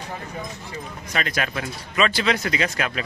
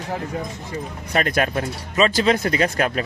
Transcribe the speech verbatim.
साडेचार पर्यंत. प्लॉटची परिस्थिती कसं काय आपल्या